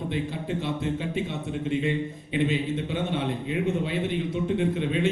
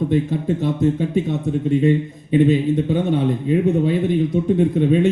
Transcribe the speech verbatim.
கட்டு காத்து கட்டி காத்திருக்கிறீர்கள். எனவே இந்த பிறந்த நாளில் எழுபது வயது நீங்கள் தொட்டு நிற்கிற வேளை